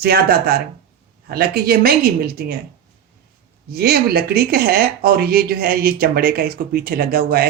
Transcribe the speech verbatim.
ज़्यादातर, हालांकि ये महंगी मिलती हैं। ये लकड़ी का है और ये जो है ये चमड़े का इसको पीछे लगा हुआ है।